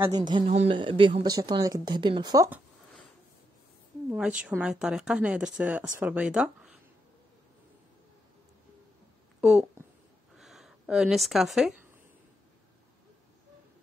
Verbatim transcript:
غادي ندهنهم بهم باش يعطونا داك الذهبي من الفوق. وغادي تشوفوا معايا الطريقه. هنايا درت اصفر بيضه و نسكافيه